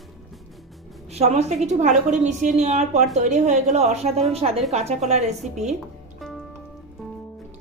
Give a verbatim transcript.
সমস্ত কিছু ভালো করে মিশিয়ে নেওয়ার পর তৈরি হয়ে গেল অসাধারণ স্বাদের কাঁচা কলা রেসিপি।